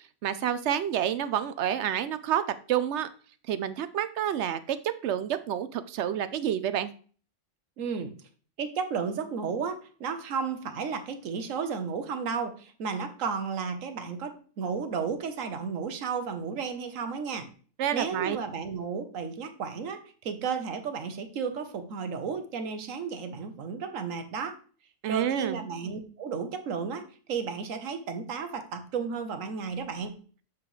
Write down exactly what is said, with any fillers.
Mà sao sáng dậy nó vẫn uể oải, nó khó tập trung á, thì mình thắc mắc á là cái chất lượng giấc ngủ thực sự là cái gì vậy bạn? Ừm, cái chất lượng giấc ngủ á, nó không phải là cái chỉ số giờ ngủ không đâu, mà nó còn là cái bạn có ngủ đủ cái giai đoạn ngủ sâu và ngủ REM hay không á nha. Ra là Nếu như vậy. mà bạn ngủ bị ngắt quãng á, thì cơ thể của bạn sẽ chưa có phục hồi đủ, cho nên sáng dậy bạn vẫn rất là mệt đó. Rồi khi mà À, bạn ngủ đủ chất lượng á, thì bạn sẽ thấy tỉnh táo và tập trung hơn vào ban ngày đó bạn.